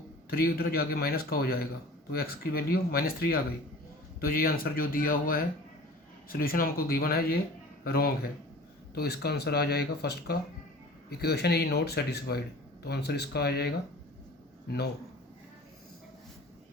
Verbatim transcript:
Three उधर जाके minus का हो जाएगा, तो एक्स की वैल्यू माइनस थ्री आ गई। तो ये आंसर जो दिया हुआ है, सोल्यूशन हमको गिवन है, ये रॉन्ग है। तो इसका आंसर आ जाएगा फर्स्ट का, इक्वेशन इज नॉट सेटिस्फाइड, तो आंसर इसका आ जाएगा नो।